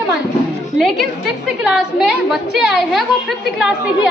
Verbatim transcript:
लेकिन six class में बच्चे आए हैं वो फिफ्थ क्लास से ही